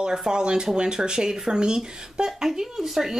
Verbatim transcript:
or fall into winter shade for me, but I do need to start using